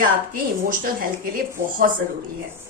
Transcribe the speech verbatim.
आपकी emotional health के लिए बहुत जरूरी है।